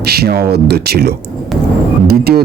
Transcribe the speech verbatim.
সীমাবদ্ধ ছিল। দ্বিতীয়